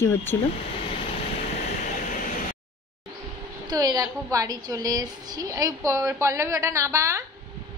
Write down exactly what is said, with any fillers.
বৃষ্টি হচ্ছিল। তো এই দেখো বাড়ি চলে এসেছি। এই পল্লবী ওটা নাবা,